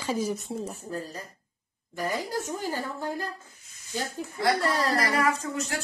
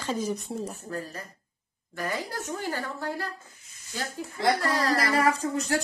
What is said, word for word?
خديجه بسم الله. بسم الله باينه زوينه. لا والله لا يا اختي بحال انا عرفت وجدت